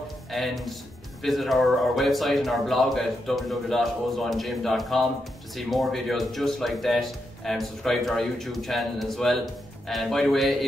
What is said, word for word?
and visit our, our website and our blog at w w w dot ozone gym dot com to see more videos just like that, and subscribe to our YouTube channel as well. And by the way,